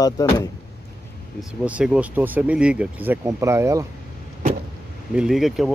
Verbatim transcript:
também. E se você gostou, você me liga. Quiser comprar ela, me liga que eu vou